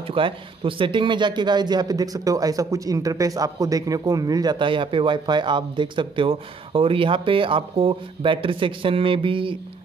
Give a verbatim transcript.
चुका है। तो सेटिंग में जाके गाइज यहाँ पे देख सकते हो ऐसा कुछ इंटरफेस आपको देखने को मिल जाता है। यहाँ पे वाईफाई आप देख सकते हो और यहाँ पे आपको बैटरी सेक्शन में भी